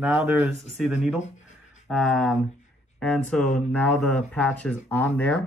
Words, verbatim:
Now there's, see the needle? Um, and so now the patch is on there.